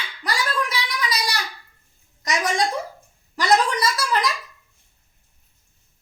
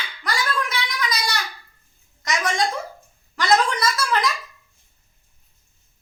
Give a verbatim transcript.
मला बघून काय ना म्हणायला? काय बोलला तू? मला बघून नव्हता म्हणत?